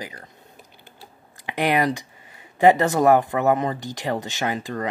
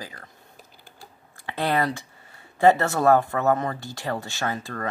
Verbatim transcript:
bigger. And that does allow for a lot more detail to shine through